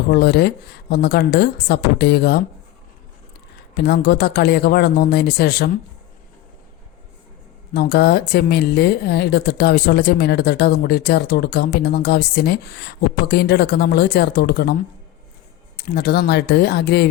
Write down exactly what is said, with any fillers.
ഉള്ളവർ ഒന്ന് കണ്ട് സപ്പോർട്ട് ചെയ്യുക. പിന്നെ നമുക്ക് തക്കാളിയൊക്കെ വഴന്നതിന് ശേഷം നമുക്ക് ആ ചെമ്മീനിൽ എടുത്തിട്ട് ആവശ്യമുള്ള ചെമ്മീൻ എടുത്തിട്ട് അതും കൂടി ചേർത്ത് കൊടുക്കാം. പിന്നെ നമുക്ക് ആവശ്യത്തിന് ഉപ്പൊക്കെ ഇതിൻ്റെ ഇടയ്ക്ക് നമ്മൾ ചേർത്ത് കൊടുക്കണം. എന്നിട്ട് നന്നായിട്ട് ആ ഗ്രേവി